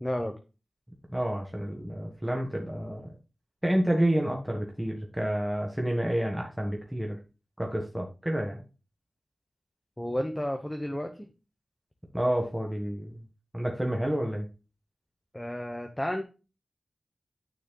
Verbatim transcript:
لا يا راجل. اه عشان الافلام تبقى كإنتاجيا اكتر بكتير، كسينمائيا احسن بكتير، كقصة كده يعني. هو انت فاضي دلوقتي؟ اه فاضي. عندك فيلم حلو ولا ايه؟ آه تعال